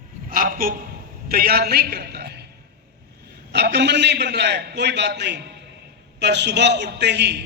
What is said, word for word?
आपको तैयार नहीं करता है, आपका मन नहीं बन रहा है, कोई बात नहीं, पर सुबह उठते ही